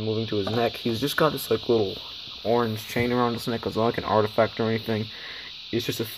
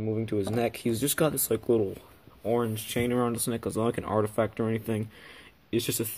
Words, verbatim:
Moving to his neck, he's just got this like little orange chain around his neck. It's not like an artifact or anything. It's just a